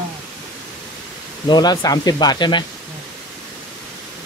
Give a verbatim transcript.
โลละสามสิบบาทใช่ไหม